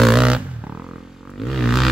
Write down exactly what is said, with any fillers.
(no speech)